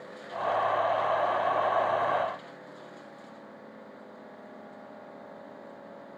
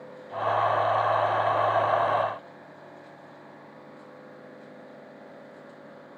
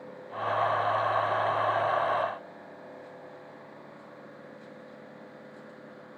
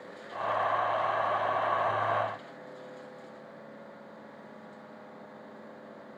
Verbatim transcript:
(no speech)